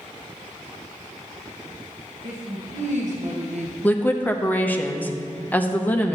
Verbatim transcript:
Liquid preparations, as the liniment